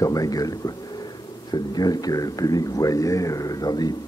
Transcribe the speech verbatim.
dans ma gueule, quoi. Cette gueule que le public voyait euh, dans des